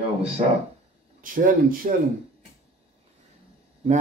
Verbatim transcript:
Yo, what's up? Chilling, chilling.